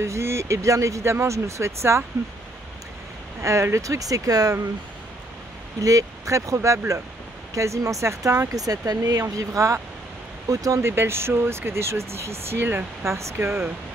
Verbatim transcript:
vie, et bien évidemment je nous souhaite ça. Euh, le truc c'est que euh, il est très probable, quasiment certain, que cette année on vivra autant des belles choses que des choses difficiles, parce que